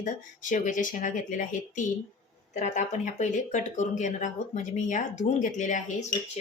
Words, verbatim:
शेवग्याच्या शेंगा घेतलेल्या आहेत तीन. तर आता आपण ह्या पहिले कट करून घेणार आहोत. म्हणजे मी ह्या धुवून घेतलेल्या आहे स्वच्छ.